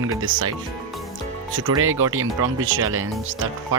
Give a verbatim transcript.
Get this side. So today I got an impromptu challenge that what